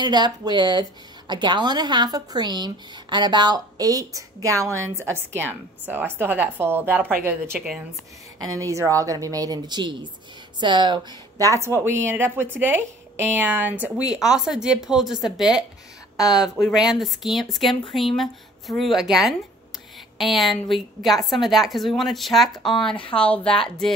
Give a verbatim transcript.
ended up with a gallon and a half of cream and about eight gallons of skim. So I still have that full. That'll probably go to the chickens. And then these are all going to be made into cheese. So that's what we ended up with today. And we also did pull just a bit of, we ran the skim, skim cream through again. And we got some of that because we want to check on how that did.